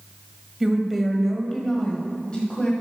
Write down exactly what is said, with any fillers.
He would bear no denial, declaring